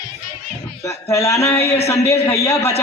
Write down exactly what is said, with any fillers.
फैलाना है ये संदेश भैया, बचा